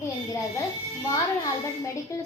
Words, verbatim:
என்கிறார்கள். Warren Albert medical